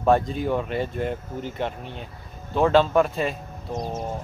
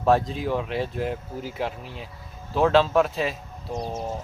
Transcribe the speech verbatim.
बाजरी और रेत जो है पूरी करनी है। दो डंपर थे तो